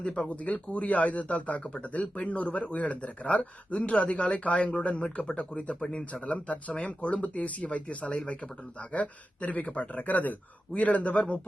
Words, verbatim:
பகுதியில் கூரிய ஆயுதத்தால் தாக்கப்பட்டதில் பெண் ஒருவர் உயிரிழந்திருக்கிறார். இன்று அதிகாலை காயங்களுடன் மீட்கப்பட்ட குறித்த பெண்ணின் சடலம் தற்சமயம் கொழும்பு தேசிய வைத்தியசாலையில் வைக்கப்பட்டுள்ளதாக தெரிவிக்கப்பட்டிருக்கிறது. உயிரிழந்தவர்